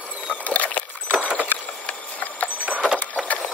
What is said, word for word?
(no speech)